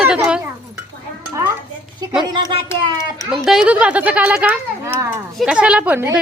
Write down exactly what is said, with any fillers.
मग दही दूध भाताचा काला का कशाला पण